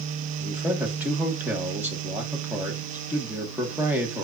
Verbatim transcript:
In front of two hotels a block apart stood their proprietor.